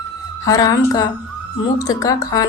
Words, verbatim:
हराम का, मुफ्त का खाना